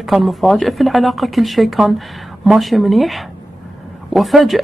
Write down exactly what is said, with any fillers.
كان مفاجئ في العلاقة، كل شيء كان ماشي منيح، وفجأة